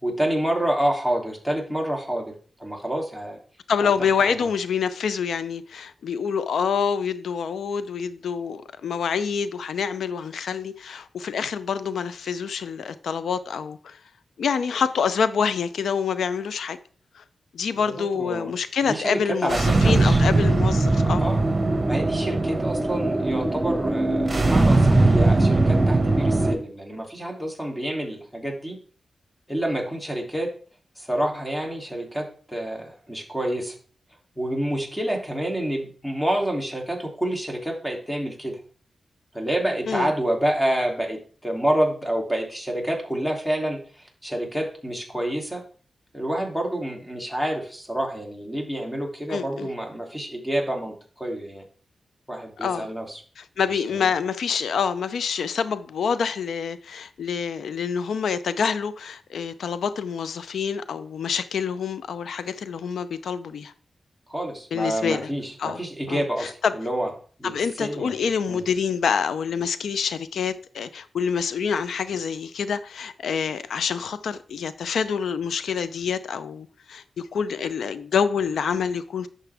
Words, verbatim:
وتاني مرّة آه حاضر، تالت مرّة حاضر، طب ما خلاص يعني طب لو حتى بيوعدوا ومش بينفذوا، يعني بيقولوا آه ويدّوا وعود ويدّوا مواعيد وهنعمل وهنخلّي، وفي الآخر برضه ما نفذوش ال الطلبات أو يعني حطّوا أسباب واهية كده وما بيعملوش حاجة، دي بالضبط برضه ما مشكلة دي تقابل شركات على الموظفين أو فكرة. تقابل الموظف، آه. آه، ما هي دي شركات أصلًا يعتبر بمعنى أصح هي شركات تحت بير السلِّم، لإن ما فيش حد أصلًا بيعمل الحاجات دي إلا أمّا يكون شركات الصراحة يعني شركات مش كويسة، والمشكلة كمان إن معظم الشركات وكل الشركات بقت تعمل كده، فاللي هي بقت إمم. عدوى بقى، بقت مرض أو بقت الشركات كلّها فعلًا شركات مش كويسة، الواحد برضه م مش عارف الصراحة يعني ليه بيعملوا كده إمم، برضه إمم. ما ما فيش إجابة منطقية يعني، الواحد آه. بيسأل نَفْسه ما بي مش لاقي. ما ما فيش آه، ما فيش سبب واضح ل ل لإن هم يتجاهلوا آآ طلبات الموظفين أو مشاكلهم أو الحاجات اللي هم بيطالبوا بيها، خالص ما بالنسبة ما لك، فيش، ما آه، فيش آه. إجابة أصلًا، طب اللي هو طب أنت تقول إيه بتتسأل إمم. للمديرين بقى أو اللي ماسكين الشركات آآ واللي مسؤولين عن حاجة زي كده آآ عشان خاطر يتفادوا المشكلة ديّة أو يكون ال الجو العمل يكون